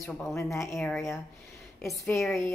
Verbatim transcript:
miserable in that area. It's very